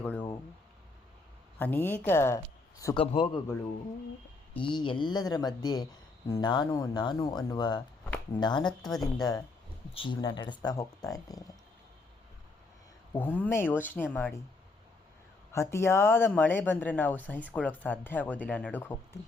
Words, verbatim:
ಅನೇಕ ಸುಖಭೋಗಗಳು, ಈ ಎಲ್ಲದರ ಮಧ್ಯೆ ನಾನು ನಾನು ಅನ್ನುವ ನಾನತ್ವದಿಂದ ಜೀವನ ನಡೆಸ್ತಾ ಹೋಗ್ತಾ ಇದ್ದೇವೆ. ಒಮ್ಮೆ ಯೋಚನೆ ಮಾಡಿ, ಅತಿಯಾದ ಮಳೆ ಬಂದರೆ ನಾವು ಸಹಿಸ್ಕೊಳ್ಳೋಕೆ ಸಾಧ್ಯ ಆಗೋದಿಲ್ಲ, ನಡುಗೆ ಹೋಗ್ತೀವಿ.